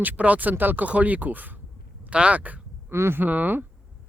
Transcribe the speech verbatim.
pięć procent alkoholików. Tak. Mhm.